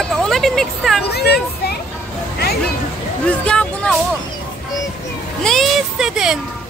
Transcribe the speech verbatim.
Ona binmek ister misin? Rüzgar buna o. Neyi istedin?